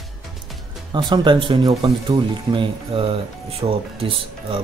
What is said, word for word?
Now sometimes when you open the tool, it may uh, show up this uh,